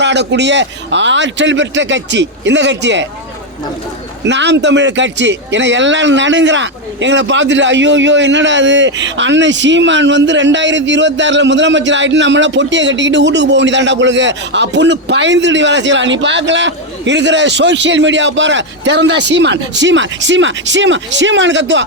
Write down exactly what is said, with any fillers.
போராடக்கூடிய ஆற்றல் பெற்ற கட்சி இந்த கட்சியை நாம் தமிழர் கட்சி. ஏன்னா எல்லாரும் நடுங்கிறான் எங்களை பார்த்துட்டு, ஐயோ ஐயோ என்னடா அது, அண்ணன் சீமான் வந்து ரெண்டாயிரத்தி இருபத்தாறில் முதலமைச்சர் ஆகிட்டு நம்மளாம் பொட்டியை கட்டிக்கிட்டு வீட்டுக்கு போக வேண்டியதாண்டா பொழுது அப்படின்னு பயந்துட்டு வேலை செய்யலாம். நீ பார்க்கல இருக்கிற சோசியல் மீடியாவை பாரு, திறந்தா சீமான் சீமான் சீமான் சீமான் சீமான் கத்துவா.